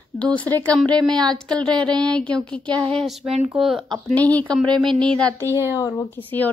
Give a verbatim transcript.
दूसरे कमरे में आजकल रह रहे हैं, क्योंकि क्या है, हस्बैंड को अपने ही कमरे में नींद आती है और वो किसी और